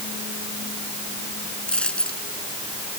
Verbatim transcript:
(no speech)